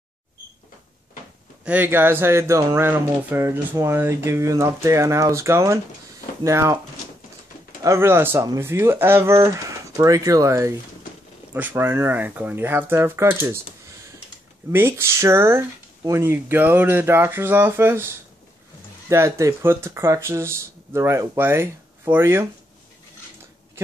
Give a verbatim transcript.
Hey guys, how you doing? Random Wolf here. Just wanted to give you an update on how it's going. Now, I realized something. If you ever break your leg or sprain your ankle and you have to have crutches, make sure when you go to the doctor's office that they put the crutches the right way for you.